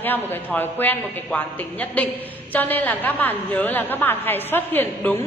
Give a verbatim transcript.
theo một cái thói quen, một cái quán tính nhất định. Cho nên là các bạn nhớ là các bạn hãy xuất hiện đúng